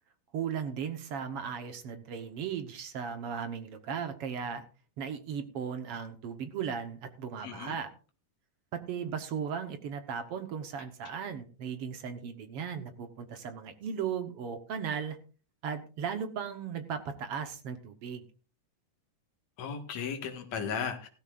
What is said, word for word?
Kulang din sa maayos na drainage sa maraming lugar kaya naiipon ang tubig ulan at Mhm. bumabaha. Pati basurang itinatapon kung saan-saan, nagiging sanhi din yan, napupunta sa mga ilog o kanal at lalo pang nagpapataas ng tubig. Okay, gano'n pala.